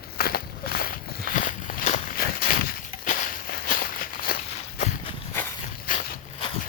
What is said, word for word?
(no speech)